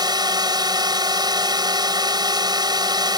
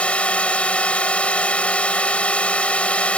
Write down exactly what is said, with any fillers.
(no speech)